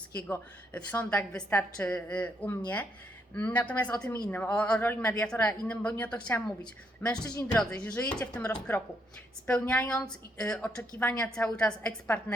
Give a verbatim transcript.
w sądach wystarczy u mnie. Natomiast o tym innym, o, o roli mediatora innym, bo nie o to chciałam mówić. Mężczyźni drodzy, żyjecie w tym rozkroku, spełniając y, oczekiwania cały czas ex-partnerów.